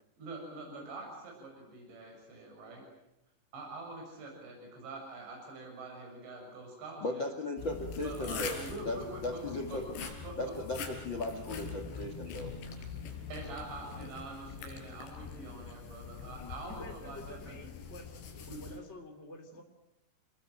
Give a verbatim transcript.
Look, look, look, I accept what the B dad said, right? I, I would accept that because I, I, I tell everybody, hey, we got to go to scholarship. But that's an interpretation, though. That's, that's, his interpret- that's, the, that's the theological interpretation, though. And I, I, and I understand that. I'm with you on that, brother. I, I don't know about that. What, what, what is